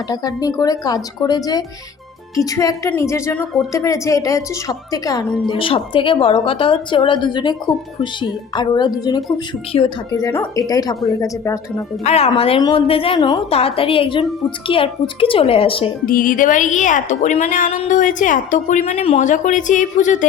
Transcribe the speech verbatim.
খাটাখাটনি করে কাজ করে যে কিছু একটা নিজের জন্য করতে পেরেছে, এটা হচ্ছে সব থেকে আনন্দের। সব থেকে বড় কথা হচ্ছে ওরা দুজনে খুব খুশি আর ওরা দুজনে খুব সুখীও থাকে, যেন এটাই ঠাকুরের কাছে প্রার্থনা করি। আর আমাদের মধ্যে যেন তাড়াতাড়ি একজন পুচকি আর পুচকি চলে আসে। দিদিদের বাড়ি গিয়ে এত পরিমাণে আনন্দ হয়েছে, এত পরিমাণে মজা করেছি এই পুজোতে।